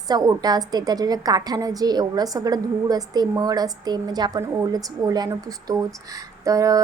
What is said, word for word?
चा ओटा असते त्याच्या काठानं जे एवढं सगळं धूळ असते, मळ असते, म्हणजे आपण ओलच ओल्यानं पुसतोच तर